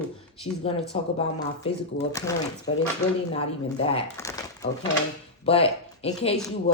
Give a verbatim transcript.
She's going to talk about my physical appearance, but it's really not even that, okay? But in case you were